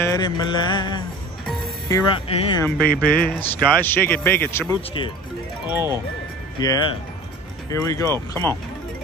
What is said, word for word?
Let him alive. Here I am, baby. Guys, shake it, bake it, Shabutski. Oh, yeah. Here we go. Come on.